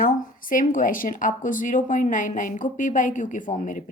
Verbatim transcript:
now same question आपको zero point nine nine को P by Q की form में रिप्रेजेंट